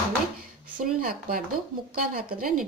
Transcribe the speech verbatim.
ಹಾಕ್ತೀನಿ. ಫುಲ್ ಹಾಕಬಾರ್ದು, ಮುಕ್ಕಾಲು ಹಾಕಿದ್ರೆ